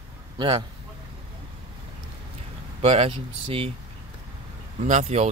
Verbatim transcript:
Yeah. But as you can see, I'm not the oldest.